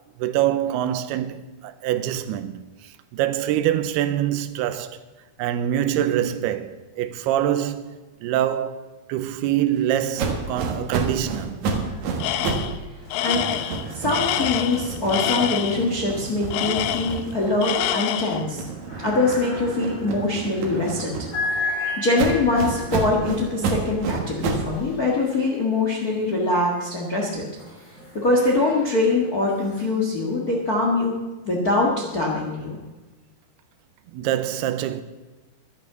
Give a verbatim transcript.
without constant adjustment. That freedom strengthens trust and mutual respect. It follows love to feel less con- conditional. And some feelings or some relationships make you feel alert and tense. Others make you feel emotionally rested. Genuine ones fall into the second category for me, where you feel emotionally relaxed and rested. Because they don't drain or confuse you, they calm you without dulling you. That's such a